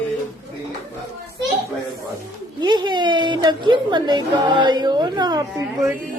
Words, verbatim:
Yehey! Nag-kiss man na kayo na happy birthday.